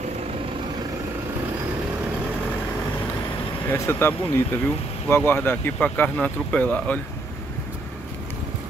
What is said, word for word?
Essa tá bonita, viu? Vou aguardar aqui pra carro não atropelar, olha.